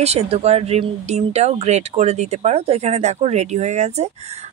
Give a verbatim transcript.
সেদ্ধ করা ডিম ডিমটাও গ্রেট করে দিতে পারো। তো এখানে দেখো রেডি হয়ে গেছে।